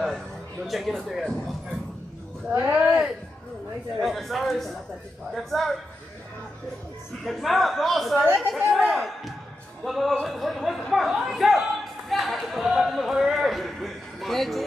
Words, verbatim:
Go check in up there, guys. Good. Nice. That's ours. That's ours. Catch him out, ball, sorry. Catch him out. Go, go, go. Win, win, win. Come on. Go. Good.